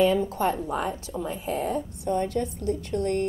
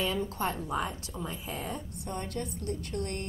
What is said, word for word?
I am quite light on my hair, so I just literally